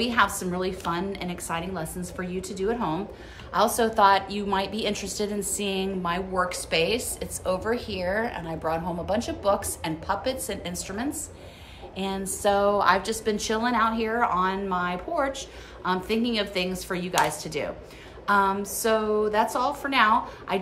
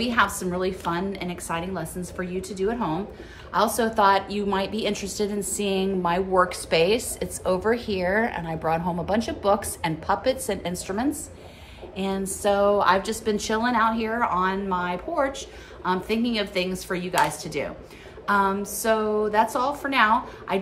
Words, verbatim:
We have some really fun and exciting lessons for you to do at home. I also thought you might be interested in seeing my workspace. It's over here, and I brought home a bunch of books and puppets and instruments. And so I've just been chilling out here on my porch, um, thinking of things for you guys to do. Um, so that's all for now. I